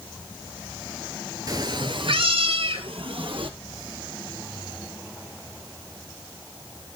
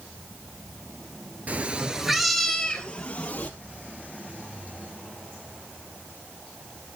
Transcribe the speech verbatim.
(no speech)